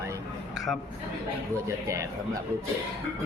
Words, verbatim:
ครับเพื่อจะแจกสำหรับลูกศิษย์